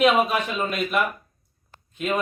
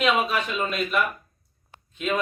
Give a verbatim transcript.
అవకాశాలు ఉన్నాయి. ఇట్లా కేవలం